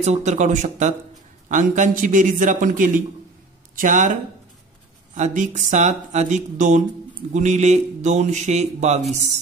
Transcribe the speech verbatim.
उत्तर काढू शकतात. अंकांची बेरीज जर आपण केली चार अधिक सात अधिक दोन गुणिले दोनशे बावीस